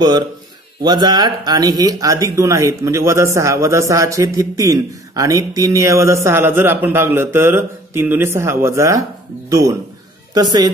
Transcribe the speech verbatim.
पर वजा आठ आणि हे अधिक दोन आहेत म्हणजे वजा सहा, वजा सहा छेद हे तीन आणि तीन या वजा सहाला जर आपण भागलं तर तीन दोन्ही सहा वजा दोन. तसेच